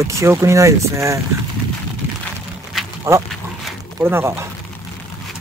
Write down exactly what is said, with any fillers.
記憶にないですね。あら、これなんか